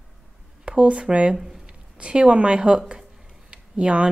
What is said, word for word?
pull through, two on my hook, yarn